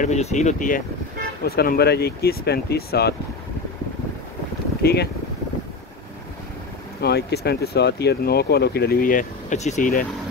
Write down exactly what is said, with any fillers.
में जो सील होती है उसका नंबर है जी इक्कीस पैंतीस सात। ठीक है, हाँ इक्कीस पैंतीस सात, ये नोक वालों की डली हुई है, अच्छी सील है।